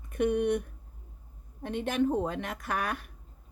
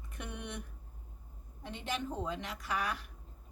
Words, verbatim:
คืออันนี้ด้านหัวนะคะ